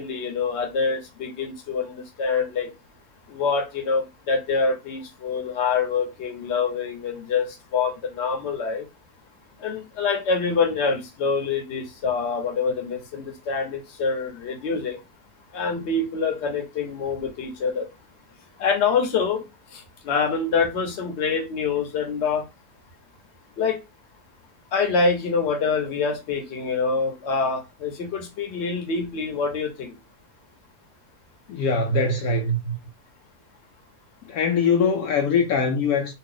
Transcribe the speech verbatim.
you know others begins to understand like what you know that they are peaceful, hardworking, loving, and just want the normal life. And like everyone else, slowly this uh, whatever the misunderstandings are reducing, and people are connecting more with each other. And also, I mean that was some great news, and uh, like I like you know whatever we are speaking. You know, uh, if you could speak a little deeply, what do you think? Yeah, that's right. And you know, every time you